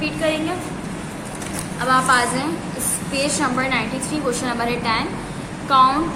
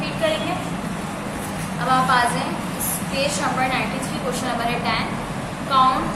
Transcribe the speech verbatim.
Repeat करेंगे। अब आप आ जाएं इस page number ninety three, question number ten, count